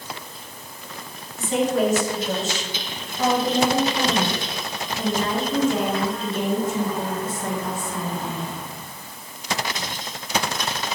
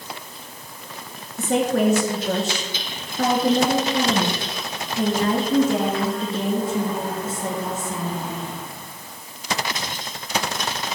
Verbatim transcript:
Safe ways to judge. How the level came, and night and day began to move beside us.